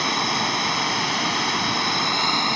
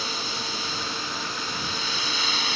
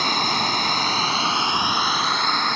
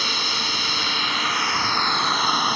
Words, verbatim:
(no speech)